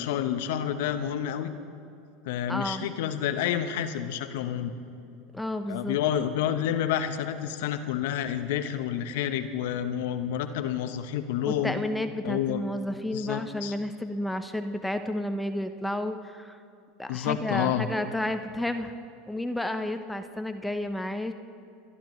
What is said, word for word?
الشهر ده مهم قوي، فمش ليك اه بس، ده لأي محاسب بشكل عمومي. اه آه، بالظبط. بيقعد بيقعد يلم بقى حسابات السنة كلها، الداخل واللي خارج ومرتب الموظفين كلهم. والتأمينات بتاعت هو الموظفين بقى عشان بالظبط. بنحسب المعاشات بتاعتهم لما يجوا يطلعوا. لا، بالظبط حاجة حاجة اه. تعب تعبة. ومين بقى هيطلع السنة الجاية معاش؟